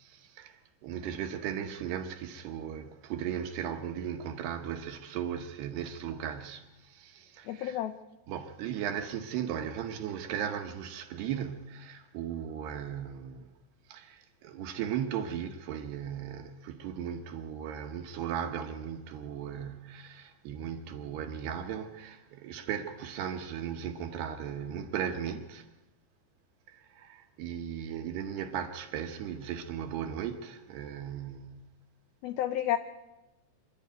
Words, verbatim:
Muitas vezes até nem sonhamos que isso que poderíamos ter algum dia encontrado essas pessoas nestes lugares. É verdade. Bom, Liliana, assim sendo, olha, vamos no, se calhar vamos nos despedir. O, uh, gostei muito de ouvir, foi, uh, foi tudo muito, uh, muito saudável e muito, uh, e muito amigável. Espero que possamos nos encontrar muito brevemente. E, e da minha parte despeço-me e desejo-te uma boa noite. Uh... Muito obrigada.